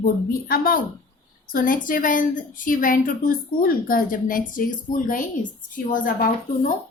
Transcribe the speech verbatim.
would be about. So next day when she went to school, जब next day school गई, she was about to know